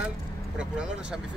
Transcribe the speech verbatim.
Procurador de San Vicente.